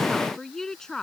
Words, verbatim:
for you to try.